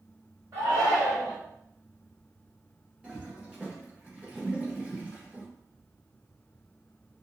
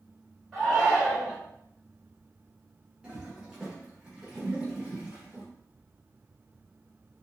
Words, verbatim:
(no speech)